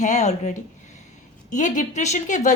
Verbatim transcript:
हैं ऑलरेडी। ये डिप्रेशन के